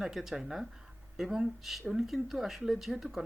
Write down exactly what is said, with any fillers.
ওনাকে চাই না। এবং উনি কিন্তু আসলে যেহেতু